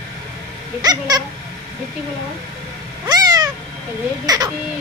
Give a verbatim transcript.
बिट्टी बोलो, बिट्टी बोलो, ये बिट्टी।